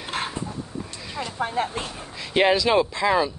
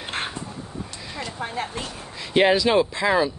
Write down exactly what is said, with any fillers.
Trying to find that leak. Yeah, there's no apparent